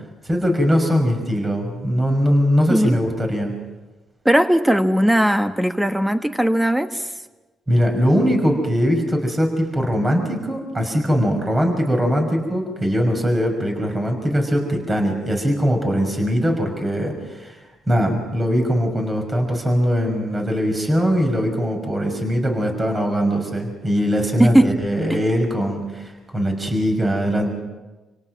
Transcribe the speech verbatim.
Siento que no son mi estilo. No, no, no sé si me Y, gustaría. ¿pero has visto alguna película romántica alguna vez? Mira, lo único que he visto que sea tipo romántico, así como romántico, romántico, que yo no soy de ver películas románticas, ha sido Titanic. Y así como por encimita, porque nada, lo vi como cuando lo estaban pasando en la televisión y lo vi como por encimita cuando estaban ahogándose. Y la escena de él con, con la chica,